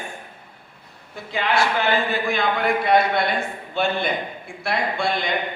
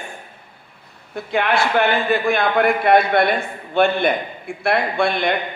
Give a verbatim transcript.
तो cash balance देखो यहाँ पर एक कैश बैलेंस वन लाख, कितना है वन लाख